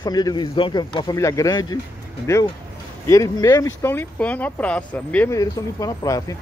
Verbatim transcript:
Família de Luizão, que é uma família grande, entendeu? E eles mesmo estão limpando a praça, mesmo eles estão limpando a praça.